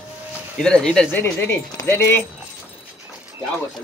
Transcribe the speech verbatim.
इधर इधर jenny jenny jenny क्या हुआ?